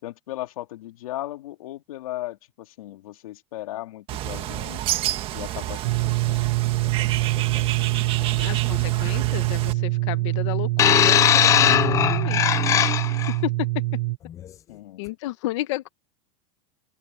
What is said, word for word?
Tanto pela falta de diálogo ou pela, tipo assim, você esperar muito de alguém e acabar se frustrando? As consequências é você ficar à beira da loucura Hum. Então a única co